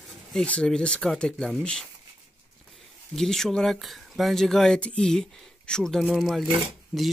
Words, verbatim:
Ekstra bir de SCART eklenmiş. Giriş olarak bence gayet iyi. Şurada normalde